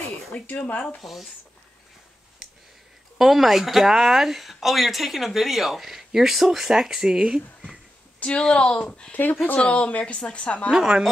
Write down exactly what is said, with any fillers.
Like, do a model pose. Oh my god. Oh, you're taking a video. You're so sexy. Do a little, take a picture. A little America's Next Top Model. No, I'm